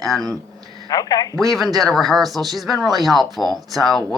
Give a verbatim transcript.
and okay. we even did a rehearsal. She's been really helpful. So we'll